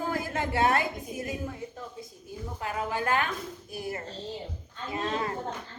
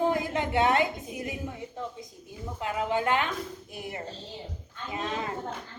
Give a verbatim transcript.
mo ilagay, pisilin mo ito, pisilin mo para walang air. Yan.